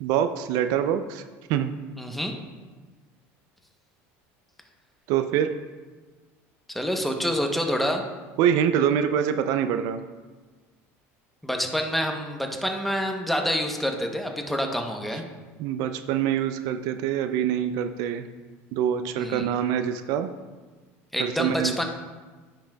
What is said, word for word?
Box, letter box. हम्म। तो फिर चलो सोचो सोचो थोड़ा। कोई हिंट दो, मेरे को ऐसे पता नहीं पड़ रहा। बचपन में हम बचपन में हम ज्यादा यूज करते थे, अभी थोड़ा कम हो गया है। बचपन में यूज करते थे, अभी नहीं करते। दो अक्षर का हम्म। नाम है जिसका हर एकदम समय। बचपन।